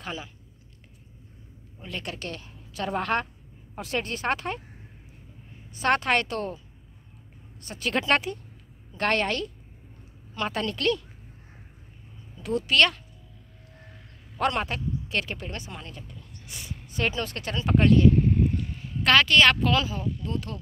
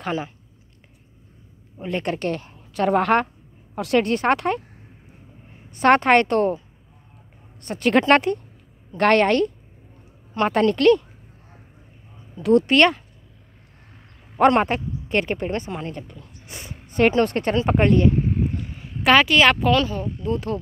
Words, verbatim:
खाना वो लेकर के चरवाहा और सेठ जी साथ आए साथ आए तो सच्ची घटना थी। गाय आई, माता निकली, दूध पिया और माता केर के पेड़ में समाने लग गई। सेठ ने उसके चरण पकड़ लिए, कहा कि आप कौन हो? दूत हो।